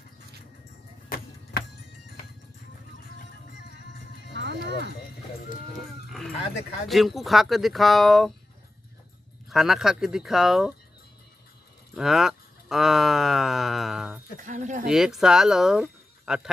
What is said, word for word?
चिमकू खा के दिखाओ, खाना खा के दिखाओ। हाँ, एक साल और